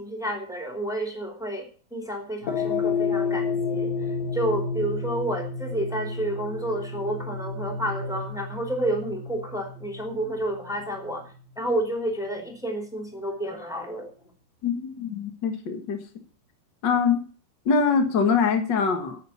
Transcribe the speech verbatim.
情绪价值的人，我也是会印象非常深刻，非常感激。就比如说我自己在去工作的时候，我可能会化个妆，然后就会有女顾客、女生顾客就会夸赞我，然后我就会觉得一天的心情都变好了。嗯，确实确实。嗯，那总的来讲，